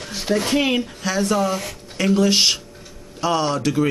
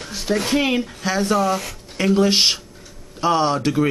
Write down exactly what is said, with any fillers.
that Kane has a English uh, degree.